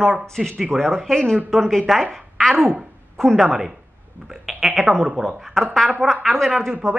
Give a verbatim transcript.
সৃষ্টি কৰে আৰু সেই নিউট্ৰন কেইটাই আৰু খুন্দা মাৰে এটমৰ ওপৰত আৰু তাৰ পৰা আৰু এনাৰ্জি উৎপন্ন